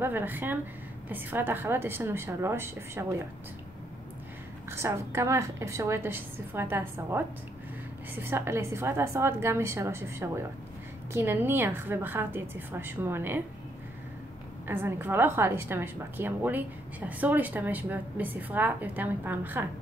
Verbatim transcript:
ולכן לספריית ההכלות יש לנו שלוש אפשרויות. עכשיו, כמה אפשרויות יש לספריית העשרות? לספריית העשרות גם יש שלוש אפשרויות. כי נניח ובחרתי את ספרה שמונה, אז אני כבר לא יכולה להשתמש בה, כי אמרו לי שאסור להשתמש בספרה יותר מפעם אחת.